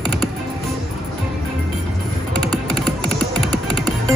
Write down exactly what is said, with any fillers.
(no speech)